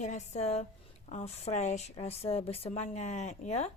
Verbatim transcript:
Rasa uh, fresh, rasa bersemangat, ya.